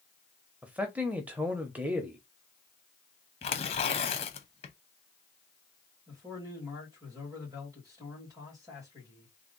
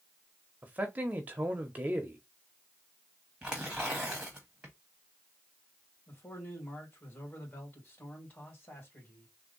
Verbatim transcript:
Affecting a tone of gaiety. The forenoon march was over the belt of storm-tossed sastrugi,